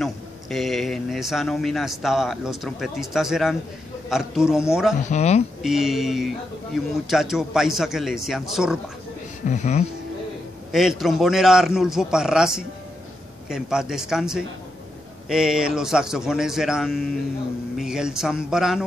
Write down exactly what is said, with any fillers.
No, eh, en esa nómina estaba, los trompetistas eran Arturo Mora uh-huh. y, y un muchacho paisa que le decían Sorba. Uh-huh. El trombón era Arnulfo Parrasi, que en paz descanse. Eh, los saxofones eran Miguel Zambrano.